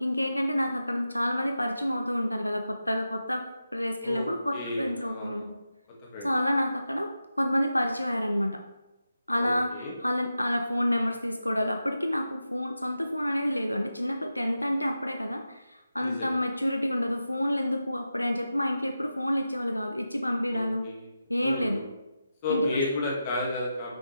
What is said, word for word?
ఇంకేంటంటే నాకు అక్కడ చాలా మంది పరిచయం అవుతూ ఉంటారు కదా, కొత్త కొత్త ప్లేస్ చాలా నాకు అక్కడ కొంతమంది పరిచయం అయ్యారనమాట. అలా అలా అలా ఫోన్ నెంబర్స్ తీసుకోవడాలి. అప్పటికి నాకు ఫోన్ సొంత ఫోన్ అనేది లేదు అండి. చిన్నప్పుడు టెన్త్ అంటే అప్పుడే కదా, అంత మెచ్యూరిటీ ఉండదు. ఫోన్లు ఎందుకు అప్పుడే అని చెప్పి మా ఇంట్లో ఎప్పుడు ఫోన్లు ఇచ్చేవాళ్ళు కాదు, ఇచ్చి పంపించడాలు ఏం లేదు. సో మీ ఏజ్ కూడా కాదు కదా.